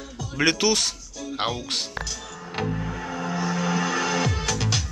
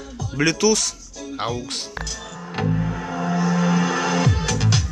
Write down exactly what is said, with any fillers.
Bluetooth, A U X.